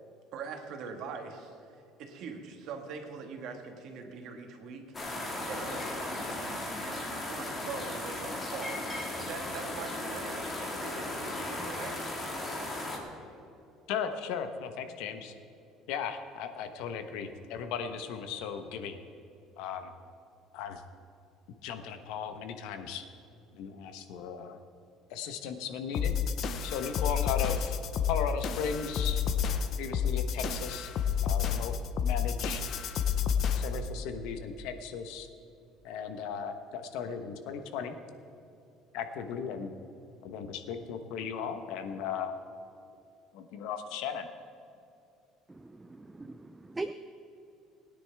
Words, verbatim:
or ask for their advice, it's huge. So I'm thankful that you guys continue to be here each week. Sure, sure. No, thanks, James. Yeah, I, I totally agree. Everybody in this room is so giving. Um, I've jumped on a call many times and asked for uh, assistance when needed. So Luke Wong out of Colorado Springs, previously in Texas, uh, managed several facilities in Texas, and uh, got started in twenty twenty actively, and again, was grateful for you all, and uh, we'll give it off to Shannon. Thank